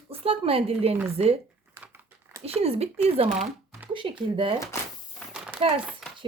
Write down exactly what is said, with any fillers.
Islak mendillerinizi işiniz bittiği zaman bu şekilde ters